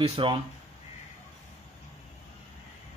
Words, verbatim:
is ROM.